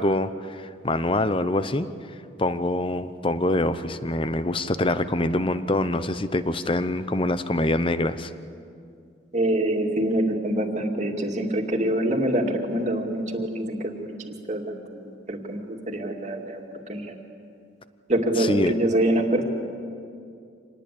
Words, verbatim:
manual o algo así, pongo, pongo The Office. Me, me gusta, te la recomiendo un montón. No sé si te gusten como las comedias negras. Eh, sí, me gustan bastante. De hecho, siempre he querido verla, me la han recomendado mucho porque dicen que es muy chistosa. Creo que me gustaría verla, la oportunidad. Lo que pasa es que yo Sí, soy una persona